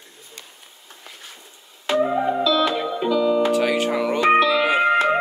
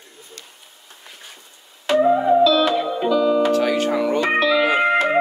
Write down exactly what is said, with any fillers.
So you trying to roll?